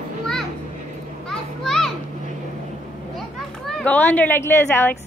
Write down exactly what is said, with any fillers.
Go under like Liz, Alex.